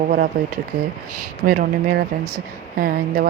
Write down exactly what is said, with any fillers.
ஓவராக போயிட்டுருக்கு. வேறு ஒன்றுமே இல்லை ஃப்ரெண்ட்ஸ். இந்த